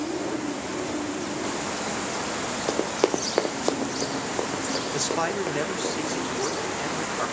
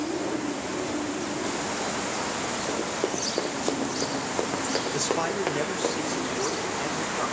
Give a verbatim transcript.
The spider never ceases working and recovering.